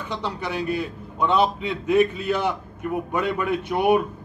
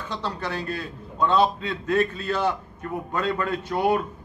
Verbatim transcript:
खत्म करेंगे। और आपने देख लिया कि वो बड़े बड़े चोर